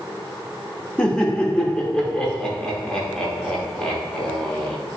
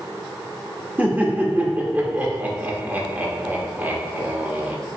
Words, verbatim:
(no speech)